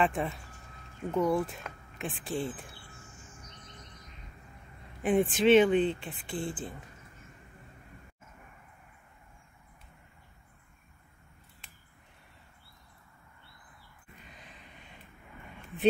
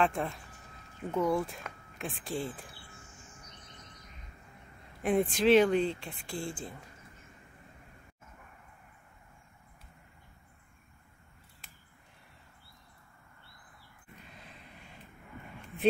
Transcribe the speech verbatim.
a gold cascade, and it's really cascading.